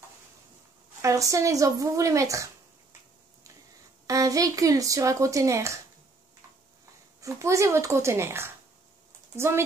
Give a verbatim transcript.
Alors si un exemple, vous voulez mettre un véhicule sur un conteneur, vous posez votre conteneur, vous en mettez